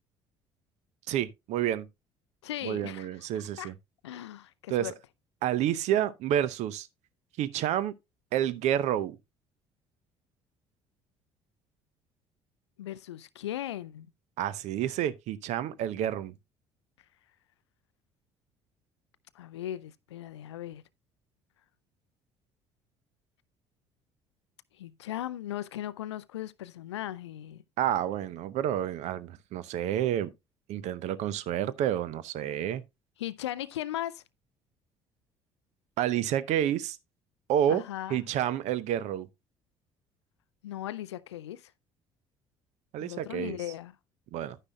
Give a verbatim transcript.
Sí, muy bien. Muy Sí. bien, muy bien. Sí, sí, sí. Qué Entonces, suerte. Alicia versus Hicham el Guerrero. ¿Versus quién? Así dice Hicham el Guerrero. A ver, espera, de a ver. Hicham, no, es que no conozco esos personajes. Ah, bueno, pero ah, no sé, inténtelo con suerte o no sé. ¿Hichan y quién más? Alicia Keys o Ajá. Hicham el Guerrero. No, Alicia, ¿qué es? El Alicia otro ni Keys. idea. Bueno.